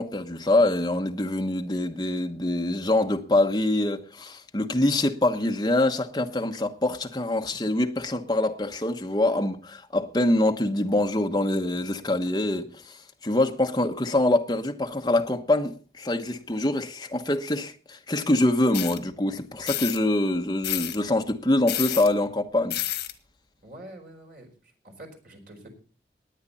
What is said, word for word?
On a perdu ça et on est devenus des, des, des gens de Paris. euh, Le cliché parisien, chacun ferme sa porte, chacun rentre chez lui, personne parle à personne, tu vois. À, à peine on te dit bonjour dans les escaliers. Tu vois, je pense qu'on- que ça, on l'a perdu. Par contre, à la campagne, ça existe toujours. Et c- en fait, c'est c'est ce que je veux, moi, du coup. C'est pour ça que je, je, je, je songe de plus en plus à aller en campagne. Ouais, ouais, ouais, ouais. En fait, je te le fais.